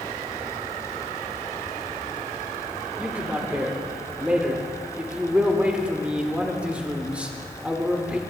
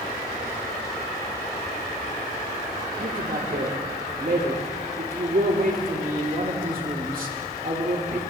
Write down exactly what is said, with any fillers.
You can come here later. If you will wait for me in one of these rooms, I will pick